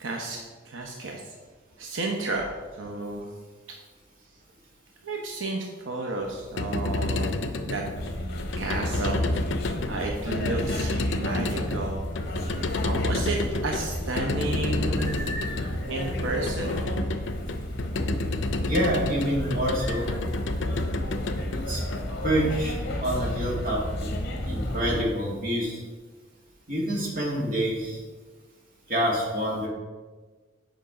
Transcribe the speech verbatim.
Cas caskets. Central. So I've seen photos of that castle. It looks magical. Was it as stunning in person? Yeah, even more so. It's perched on a hilltop with incredible views. You can spend days just wandering.